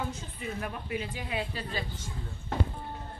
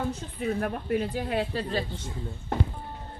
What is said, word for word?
Almışıq zülmə, bax beləcə həyətdə düzətmişdik.